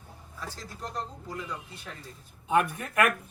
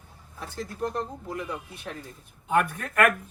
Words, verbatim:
আজকে দীপক কাকু বলে দাও কি শাড়ি দেখেছো আজকে? এক